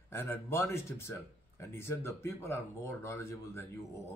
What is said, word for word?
and admonished himself. And he said, the people are more knowledgeable than you, O